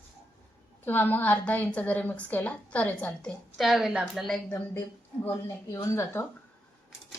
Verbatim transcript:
किंवा मग अर्धा इंच जरी मिक्स केला तरी चालते. त्यावेळेला आपल्याला एकदम डीप गोल नेक येऊन जातो.